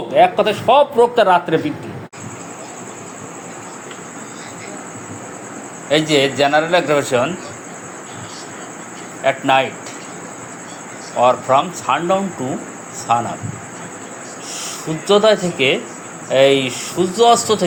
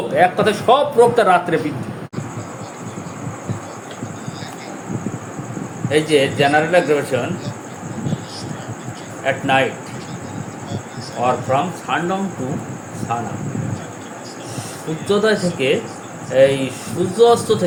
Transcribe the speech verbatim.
এক কথায় সব রোগ তার রাত্রে বৃদ্ধি। এই যে general aggravation at night or from sundown to sun up, সূর্যোদয় থেকে এই সূর্য অস্ত থেকে